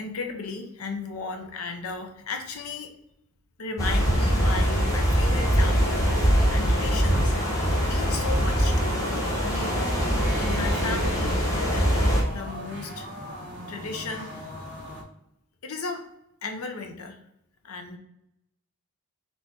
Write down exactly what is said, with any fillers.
incredibly and warm and uh, actually remind me why my favorite character and relations mean so much to me. In my family, the most tradition, it is a annual winter and